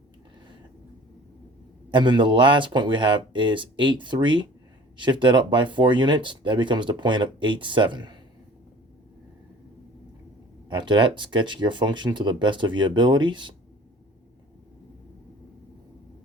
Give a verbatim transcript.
And then the last point we have is eight three, shift that up by four units, that becomes the point of eight seven. After that, sketch your function to the best of your abilities.